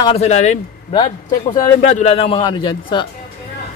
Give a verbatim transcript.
Ano sa ilalim? Brad, check mo sa ilalim, Brad. Wala nang mga ano dyan. Sa